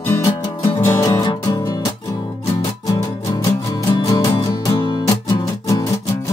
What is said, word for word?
(no speech)